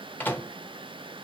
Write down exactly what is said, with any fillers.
(no speech)